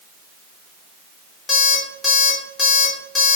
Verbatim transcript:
(no speech)